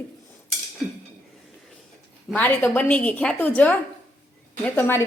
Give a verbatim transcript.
મારી તો બની ગઈ ખ્યાતું જો મેં તો મારી